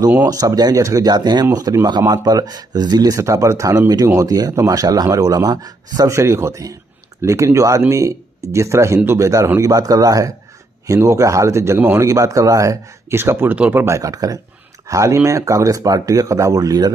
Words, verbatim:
दोनों सब जाएं जैसे कि जाते हैं मुख्तलिफ मकामात पर, ज़िले सतह पर थानों में मीटिंग होती है तो माशाअल्लाह हमारे उलमा सब शरीक होते हैं। लेकिन जो आदमी जिस तरह हिंदू बेदार होने की बात कर रहा है, हिंदुओं के हालत जंग में होने की बात कर रहा है, इसका पूरे तौर पर बायकॉट करें। हाल ही में कांग्रेस पार्टी के कदावर लीडर